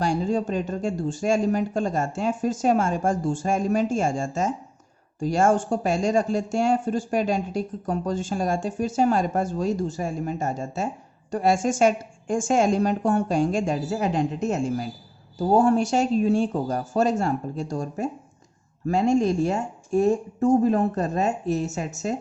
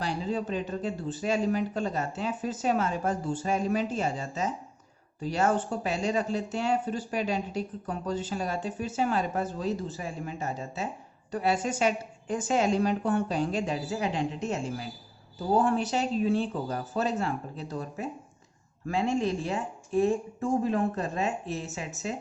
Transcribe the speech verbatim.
Binary operator के दूसरे element को लगाते हैं, फिर से हमारे पास दूसरा एलिमेंट ही आ जाता है, तो या उसको पहले रख लेते हैं, फिर उस पर आइडेंटिटी की कंपोजिशन लगाते हैं, फिर से हमारे पास वही दूसरा एलिमेंट आ जाता है। तो ऐसे सेट ऐसे एलिमेंट को हम कहेंगे that is a identity element. तो वो हमेशा एक यूनिक होगा। फॉर एग्जांपल के तौर पे मैंने ले लिया ए टू बिलोंग कर रहा है ए सेट से,